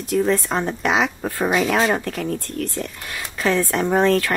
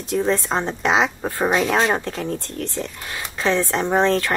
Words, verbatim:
to-do list on the back, but for right now I don't think I need to use it because I'm really trying